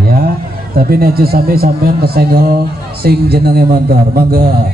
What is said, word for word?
ya, tapi nek sampai sampean kesenggol sing jenenge motor, mangga.